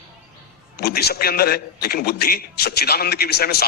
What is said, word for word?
बुद्धि सबके अंदर है, लेकिन बुद्धि सच्चिदानंद के विषय में